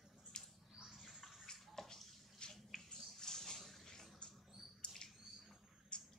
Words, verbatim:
(no speech)